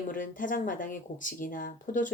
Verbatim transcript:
물은 타작마당의 곡식이나 포도주